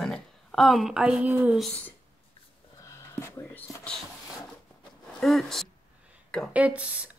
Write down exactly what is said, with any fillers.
in it? Um, I use, where is it? It's, go. It's